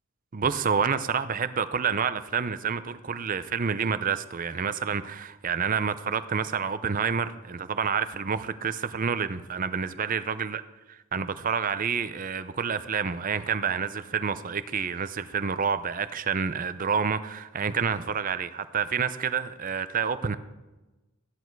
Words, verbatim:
بص، هو انا الصراحه بحب كل انواع الافلام، زي ما تقول كل فيلم ليه مدرسته. يعني مثلا، يعني انا لما اتفرجت مثلا على اوبنهايمر، انت طبعا عارف المخرج كريستوفر نولان، فانا بالنسبه لي الراجل ده انا بتفرج عليه آه، بكل افلامه، ايا كان بقى ينزل فيلم وثائقي، ينزل فيلم رعب، اكشن، آه، دراما، ايا كان انا هتفرج عليه. حتى في ناس كده آه، تلاقي اوبن